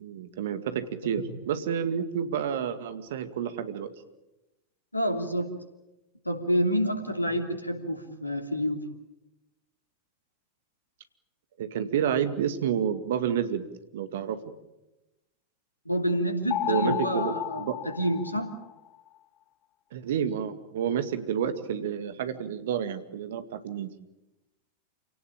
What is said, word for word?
مم، تمام، فاتك كتير، بس اليوتيوب بقى مسهل كل حاجة دلوقتي. اه بالظبط. طب مين اكتر لعيب بتحبه في في اليوفي؟ كان في لعيب اسمه بافل نيدفيد لو تعرفه. روبن نيدفيد ده هو اللي ماسك هو دلوقتي ب- قديم صح؟ قديم، اه هو ماسك دلوقتي في ال- حاجة في الإدارة، يعني في الإدارة بتاعة النادي.